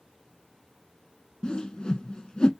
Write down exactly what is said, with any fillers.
(no speech)